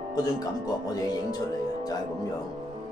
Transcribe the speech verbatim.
嗰種感覺，我哋要影出嚟嘅，就係咁樣。